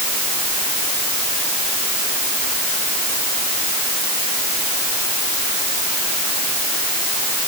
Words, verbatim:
(no speech)